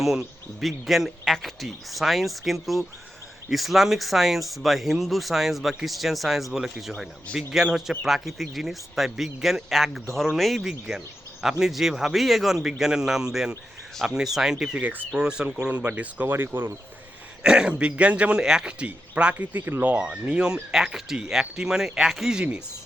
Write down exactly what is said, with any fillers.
যেমন বিজ্ঞান একটি, সায়েন্স কিন্তু ইসলামিক সায়েন্স বা হিন্দু সায়েন্স বা খ্রিস্টান সায়েন্স বলে কিছু হয় না। বিজ্ঞান হচ্ছে প্রাকৃতিক জিনিস, তাই বিজ্ঞান এক ধরনেরই বিজ্ঞান। আপনি যেভাবেই এগোন বিজ্ঞানের নাম দেন, আপনি সায়েন্টিফিক এক্সপ্লোরেশন করুন বা ডিসকভারি করুন, বিজ্ঞান যেমন একটি, প্রাকৃতিক ল নিয়ম একটি, একটি মানে একই জিনিস।